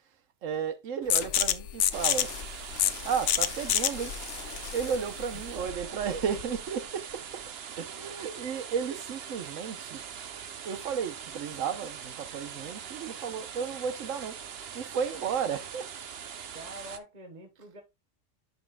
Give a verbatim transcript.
É, e ele olha pra mim e fala, ah, tá fedendo, hein? Ele olhou pra mim, eu olhei pra ele. E ele simplesmente, eu falei que precisava de um papel higiênico e ele falou, eu não vou te dar não. E foi embora. Caraca, nem pro gato.